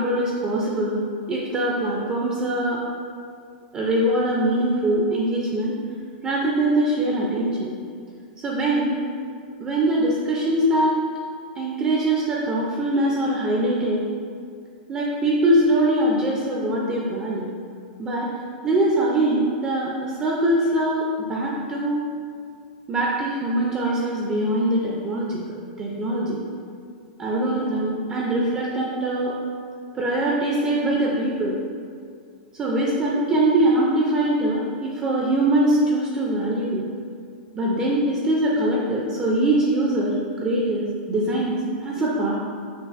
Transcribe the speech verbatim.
Growth is possible if the platforms uh, reward a meaningful engagement rather than the sheer attention. So when when the discussions that encourages the thoughtfulness are highlighted, like people slowly adjust to what they value. But this is again the circles uh, back to back to human choices behind the technological technology algorithm and reflect that uh, priorities set by the people. So wisdom can be amplified uh, if uh, humans choose to value it. But then this is a collective, so each user, creators, designers has a part